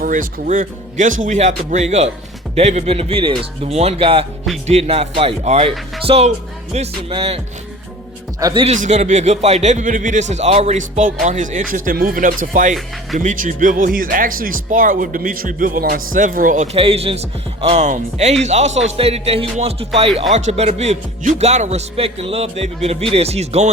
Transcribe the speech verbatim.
for his career, guess who we have to bring up? David Benavidez, the one guy he did not fight, all right? So, listen, man. I think this is going to be a good fight. David Benavidez has already spoke on his interest in moving up to fight Dimitri Bivol. He's actually sparred with Dimitri Bivol on several occasions. Um, and he's also stated that he wants to fight Artur Beterbiev. You got to respect and love David Benavidez. He's going